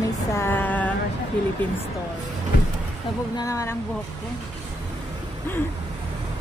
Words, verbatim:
May sa Philippine store. Sabog na naman ang buhok ko.